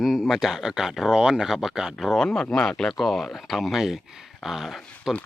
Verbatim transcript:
มาจากอากาศร้อนนะครับอากาศร้อนมากๆแล้วก็ทำให้ต้น